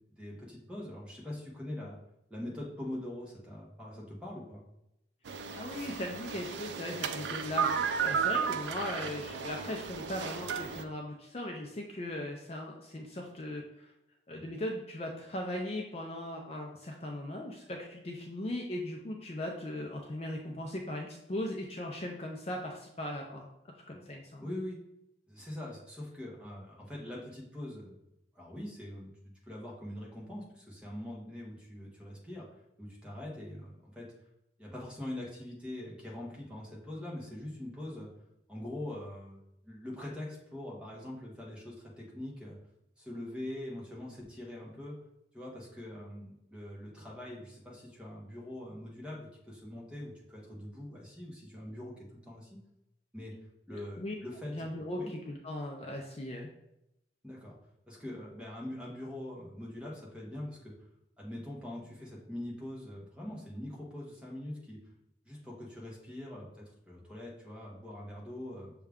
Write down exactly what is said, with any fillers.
Des petites pauses. Alors, je sais pas si tu connais la la méthode Pomodoro, ça t'a par ça te parle ou pas? Ah oui, ça me dit quelque chose, c'est vrai que cette méthode-là, heu, c'est vrai que moi, heu, après je connais pas vraiment les tenants aboutissants, mais je sais que, heu, c'est un c'est une sorte, heu heu, de méthode où tu vas travailler pendant un certain moment, jusqu'à que tu définis et du coup tu vas te, entre guillemets, «récompenser» par une petite pause et tu enchaînes comme ça par-ci par-là, un truc comme ça, il me semble. Oui, oui, c'est ça, s sauf que, heu, en fait, la petite pause, alors oui, c'est, heu, tu tu peux la voir comme une récompense puisque c'est un moment donné où tu, heu, tu respires, où tu t'arrêtes et heu, en fait, il y a pas forcément une activité qui est remplie pendant cette pause-là, mais c'est juste une pause, heu, en gros, heu, le prétexte pour, par exemple, faire des choses très techniques, heu, se lever, éventuellement s'étirer un peu, tu vois? Parce que, hem, le le travail, je sais pas si tu as un bureau, heu, modulable qui peut se monter, où tu peux être debout, assis ou si tu as un bureau qui est tout le temps assis, mais le Oui, le j'ai fait un bureau oui? qui est tout le temps, heu, assis, heu D'accord. Parce que, heu, ben, un bu un bureau, heu, modulable, ça peut être bien parce que, admettons, pendant que tu fais cette mini pause, heu, vraiment, c'est une micro pause de cinq minutes qui juste pour que tu respires, heu, peut-être tu peux aller aux toilettes, tu vois? Boire un verre d'eau, heu